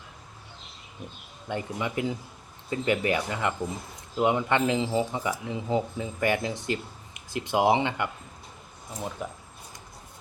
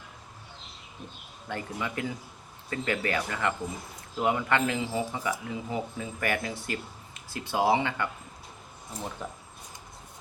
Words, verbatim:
ไล่ขึ้นมาเป็นเป็นแบบแบบนะครับผมตัวมันพันหนึ่งหกเท่ากับหนึ่งหกหนึ่งแปดหนึ่งสิบสิบสองนะครับทั้งหมดก็